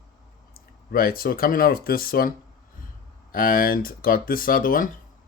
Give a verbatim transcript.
Right, so coming out of this one and got this other one.